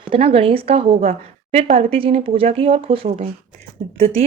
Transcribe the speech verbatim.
उतना गणेश का होगा। फिर पार्वती जी ने पूजा की और खुश हो गईं। द्वितीय